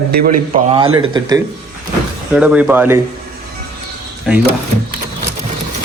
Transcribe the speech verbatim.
അടിപൊളി പാലെടുത്തിട്ട് ഇവിടെ പോയി പാല് ഇതാ